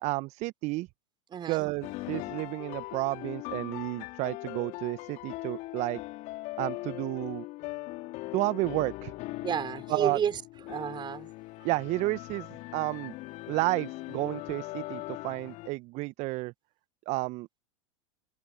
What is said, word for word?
um city, Mm-hmm. because he's living in a province and he tried to go to a city to like um to do to have a work. Yeah, he But risked. Uh-huh. yeah, he risks his um life going to a city to find a greater um